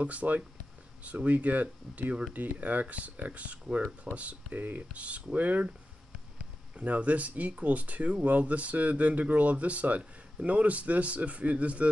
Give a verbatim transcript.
looks like. So we get d over dx, x squared plus a squared. Now this equals two. Well, this is the integral of this side. And notice this, if it is the